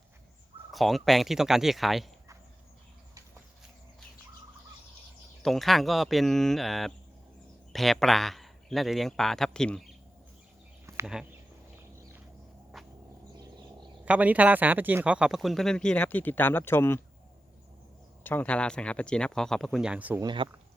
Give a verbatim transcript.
ของแปลงที่ต้องการที่จะขายตรงข้างก็เป็นแพปลาน่าจะเลี้ยงปลาทับทิมนะฮะครับวันนี้ทาราสังหาประจีนขอขอบพระคุณเพื่อนๆพี่ๆนะครับที่ติดตามรับชมช่องทาราสังหาประจีนนะครับขอขอบพระคุณอย่างสูงนะครับ